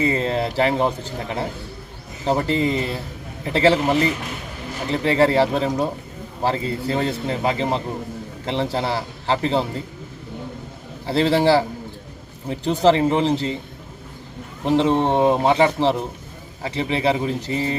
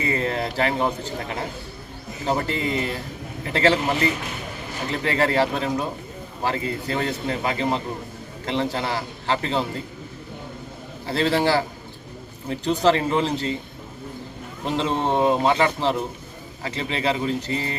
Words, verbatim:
Join కావాల్సి వచ్చింది అక్కడ. కాబట్టి ఎట్టకేలకు మళ్ళీ అఖిలప్రియ గారి ఆధ్వర్యంలో వారికి సేవ చేసుకునే భాగ్యం మాకు కలగడం చాలా హ్యాపీగా ఉంది. అదేవిధంగా మీరు చూస్తారు ఇన్ని రోజుల నుంచి కొందరు మాట్లాడుతున్నారు అఖిలప్రియ గారి గురించి,